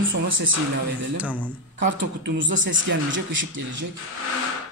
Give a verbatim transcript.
Sonra sesi ilave edelim. Tamam. Kart okuttuğumuzda ses gelmeyecek, ışık gelecek.